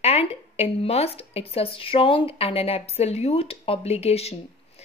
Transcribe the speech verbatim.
And in must, it's a strong and an absolute obligation.